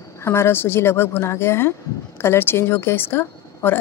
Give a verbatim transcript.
हमारा सूजी लगभग भुना गया है, कलर चेंज हो गया इसका। और